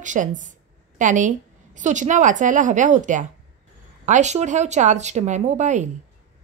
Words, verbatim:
त्याने सूचना वाचायला हव्या होत्या. I should have charged my mobile.